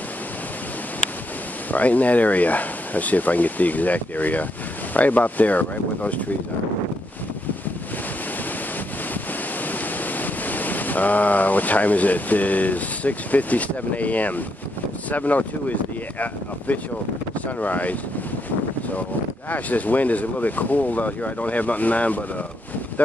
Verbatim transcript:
Right in that area. Let's see if I can get the exact area. Right about there, right where those trees are. Uh, what time is it? It is six fifty-seven A M seven oh two is the uh, official sunrise. So, gosh, this wind is a little bit cold out here. I don't have nothing on but a